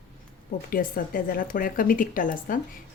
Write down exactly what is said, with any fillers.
पोपटी असतात त्या जरा थोड्या कमी तिखटाला असतात,